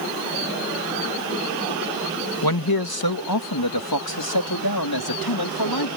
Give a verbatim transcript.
One hears so often that a fox has settled down as a tenant for life.